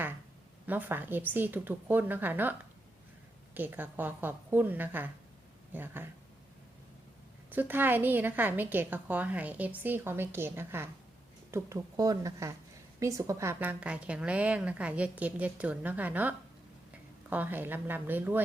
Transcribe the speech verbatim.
มาฝาก เอฟ ซี ทุกๆคนเนาะค่ะเนาะเก๋ก็ขอขอบคุณนะคะเนี่ยค่ะสุดท้ายนี่นะคะแม่เกดก็ขอให้ เอฟ ซี ของแม่เกดนะคะทุกๆคนนะคะมีสุขภาพร่างกายแข็งแรงนะคะอย่าเจ็บอย่าจนเนาะค่ะเนาะขอให้ลำลำรวย